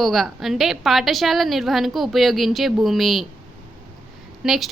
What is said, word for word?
అంటే పాఠశాల నిర్వహణకు ఉపయోగించే భూమి. నెక్స్ట్